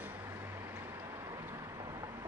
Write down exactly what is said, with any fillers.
(no speech)